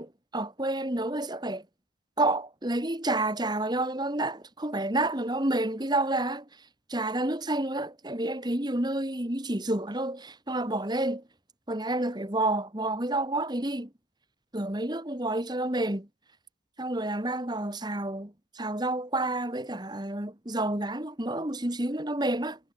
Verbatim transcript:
Ở quê em nấu là sẽ phải cọ lấy cái trà trà vào nhau cho nó nát, không phải nát mà nó mềm cái rau ra á. Trà ra nước xanh luôn á, tại vì em thấy nhiều nơi như chỉ rửa thôi xong là bỏ lên, còn nhà em là phải vò vò cái rau ngót đấy đi, rửa mấy nước vò đi cho nó mềm, xong rồi là mang vào xào xào rau qua với cả dầu rán hoặc mỡ một xíu xíu nữa nó mềm á.